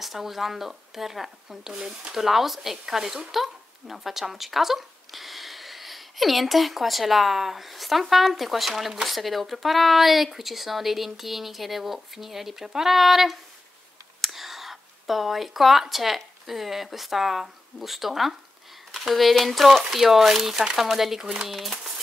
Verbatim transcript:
stavo usando per appunto le dollhouse e cade tutto, non facciamoci caso. E niente, qua c'è la stampante, qua c'erano le buste che devo preparare, qui ci sono dei dentini che devo finire di preparare, poi qua c'è eh, questa bustona dove dentro io ho i cartamodelli quelli